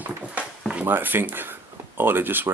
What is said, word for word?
You might think, oh, they're just wearing